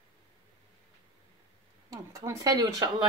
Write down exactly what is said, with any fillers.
كنساليو ان شاء الله